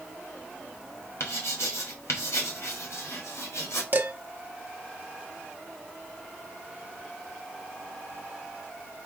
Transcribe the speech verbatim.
(no speech)